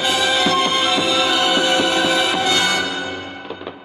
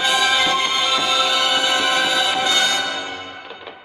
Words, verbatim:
(no speech)